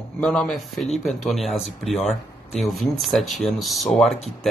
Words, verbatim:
Meu nome é Felipe Antoniazzi Prior, tenho vinte e sete anos, sou arquiteto.